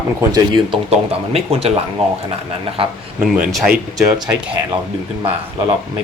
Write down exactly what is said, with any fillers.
มันควรจะยืนตรงๆแต่มันไม่ควรจะหลังงอขนาดนั้นนะครับมันเหมือนใช้เจิร์กใช้แขนเราดึงขึ้นมาแล้วเราไม่